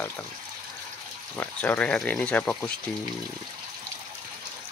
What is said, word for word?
Sore hari ini saya fokus di